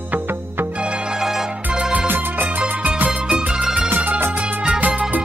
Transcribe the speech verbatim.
(no speech)